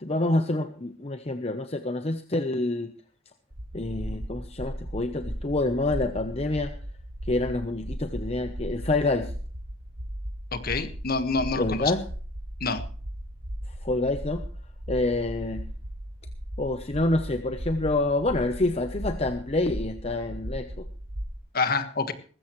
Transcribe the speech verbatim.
Te- Vamos a hacer un, un ejemplo. No sé, ¿conoces el, eh, ¿cómo se llama este jueguito que estuvo de moda en la pandemia? Que eran los muñequitos que tenían que... El Fall Guys. Ok, no, no, no ¿Lo lo conozco. ubicás? No. Fall Guys, ¿no? Eh, o si no, no sé. Por ejemplo, bueno, el FIFA. El FIFA está en Play y está en Xbox. Ajá, ok.